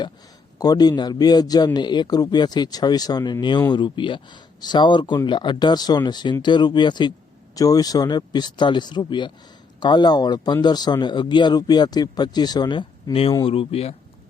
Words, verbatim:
કોડીનાર બે હજાર ને એક રૂપિયાથી છવ્વીસો ને નેવું રૂપિયા, સાવરકુંડલા અઢારસો ને સિત્તેર રૂપિયાથી ચોવીસો ને પિસ્તાલીસ રૂપિયા, કાલાવડ પંદરસો ને અગિયાર રૂપિયાથી પચીસો ને નેવું રૂપિયા।